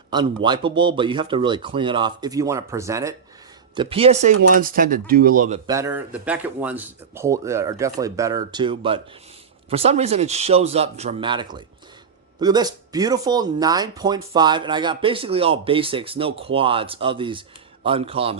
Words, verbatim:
unwipeable, but you have to really clean it off if you want to present it. The P S A ones tend to do a little bit better. The Beckett ones hold, uh, are definitely better too, but for some reason it shows up dramatically. Look at this beautiful nine point five, and I got basically all basics, no quads of these uncommon.